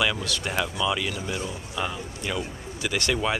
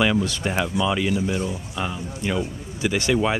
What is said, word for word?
plan was to have Madi in the middle. Um, you know, did they say why